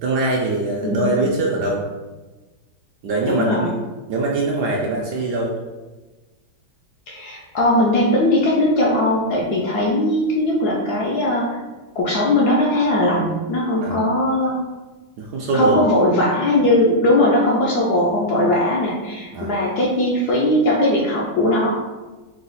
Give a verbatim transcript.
Tương lai thì ờ, đâu ai biết trước ở đâu. Đấy, nhưng Đúng mà nếu rồi. nếu mà đi nước ngoài thì bạn sẽ đi đâu? Ờ, mình đang tính đi các nước châu Âu tại vì thấy thứ nhất là cái ờ, cuộc sống bên đó nó khá là lành, nó không À, có nó không xô không có bồ. vội vã, như đúng rồi, nó không có xô bồ, không vội vã nè, À, và cái chi phí cho cái việc học của nó